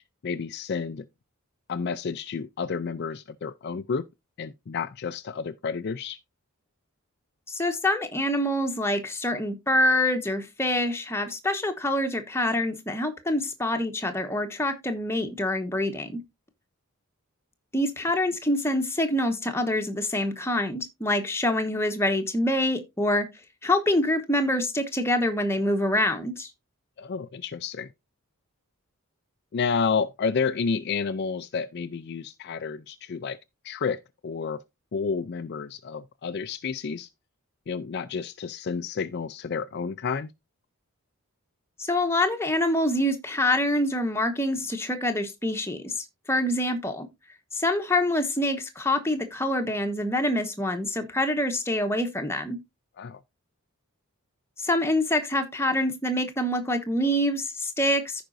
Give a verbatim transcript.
maybe send a message to other members of their own group and not just to other predators? So, some animals, like certain birds or fish, have special colors or patterns that help them spot each other or attract a mate during breeding. These patterns can send signals to others of the same kind, like showing who is ready to mate or helping group members stick together when they move around. Oh, interesting. Now, are there any animals that maybe use patterns to like trick or fool members of other species? You know, not just to send signals to their own kind? So, a lot of animals use patterns or markings to trick other species. For example, some harmless snakes copy the color bands of venomous ones so predators stay away from them. Wow. Some insects have patterns that make them look like leaves, sticks,